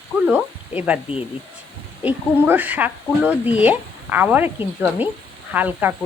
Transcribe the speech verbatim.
শাকগুলো এবার দিয়ে দিচ্ছি। এই কুমড়োর শাকগুলো দিয়ে আবার কিন্তু আমি হালকা